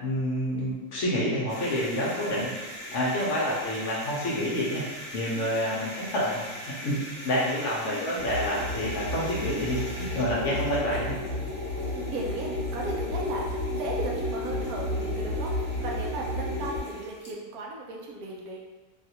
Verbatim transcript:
Ừm, suy nghĩ thì một cái điều gì đó thú vị, à, chứ hông phải là vì mình hông suy nghĩ gì nha. Nhiều người, à, mình thấy rất là đang hiểu lầm về cái vấn đề là việc là không suy nghĩ gì, nhưng mà thật ra hông phải vậy. Vậy á, có thể thứ nhất là dễ bị tập trung vào hơi thở của mình, đúng không? Và nếu mà nâng cao cái sự lịch trình quá là một cái chủ đề gì đấy